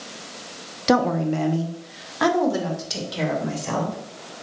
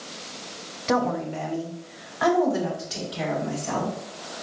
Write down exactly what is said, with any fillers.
Don't worry, Mammy. I'm old enough to take care of myself.